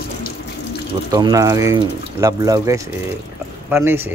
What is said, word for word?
Gutom na ang aking lablaw guys. Eh, panis eh.